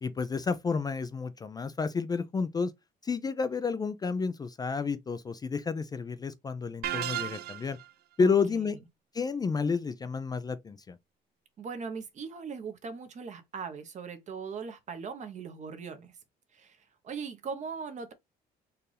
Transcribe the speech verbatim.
Y pues de esa forma es mucho más fácil ver juntos si llega a haber algún cambio en sus hábitos o si deja de servirles cuando el entorno llega a cambiar. Pero Ok. dime, ¿qué animales les llaman más la atención? Bueno, a mis hijos les gustan mucho las aves, sobre todo las palomas y los gorriones. Oye, ¿y cómo notas?